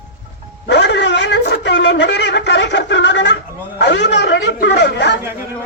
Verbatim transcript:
ನೋಡಿದ್ರೆ ಏನ್ ಅನ್ಸುತ್ತೆ, ಇಲ್ಲಿ ನಡೆಯುವ ಕಾರ್ಯಕರ್ತರು ನೋಡೋಣ, ಐನೂರು ಅಡಿ ದೂರ ಇಲ್ಲ.